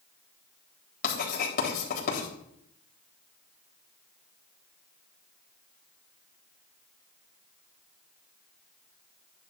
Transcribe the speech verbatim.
(no speech)